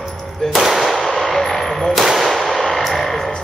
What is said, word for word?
Then the moment